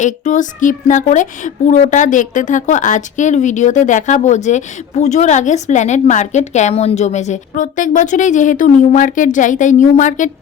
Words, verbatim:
একটু স্কিপ না করে পুরোটা দেখতে থাকো। আজকের ভিডিওতে দেখাবো যে পুজোর আগে স্প্ল্যানেড মার্কেট কেমন জমেছে। প্রত্যেক বছরেই যেহেতু নিউ মার্কেট যাই, তাই নিউ মার্কেট